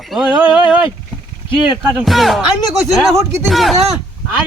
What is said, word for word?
ওই ওই ওই ওই কি কাটন করে আমি কইছি না হুট কি তিন টাকা